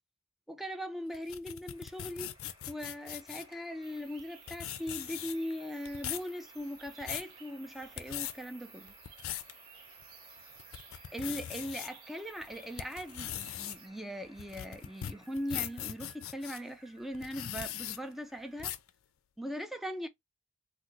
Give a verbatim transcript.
وكانوا بقى منبهرين جدًا بشغلي، وساعتها المديرة بتاعتي ادتني bonus ومكافآت ومش عارفة إيه والكلام ده كله. اللي اللي أتكلم ع ال اللي قعد ي ي يخونّي يعني ويروح يتكلم عليَّ وِحِش ويقول إن أنا مش ب مش بارضى أساعدها، مُدرسة تانية.